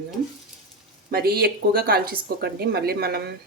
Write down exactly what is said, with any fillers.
మరీ ఎక్కువగా కాల్చేసుకోకండి, మళ్ళీ మనం